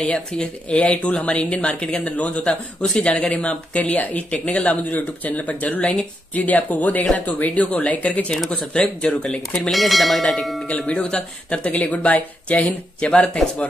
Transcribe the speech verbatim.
या फिर AI tool हमारे इंडियन मार्केट के अंदर लॉन्च होता है, उसकी जानकारी हम आपके लिए इस टेक्निकल दामोदर यूट्यूब चैनल पर जरूर लाएंगे। तो यदि आपको वो देखना है तो वीडियो को लाइक करके चैनल को सब्सक्राइब जरूर कर लेंगे। फिर मिलेंगे इसी धमाकेदार टेक्निकल वीडियो के साथ, तब तक के लिए गुड बाय, जय हिंद, जय भारत, थैंक्स फॉर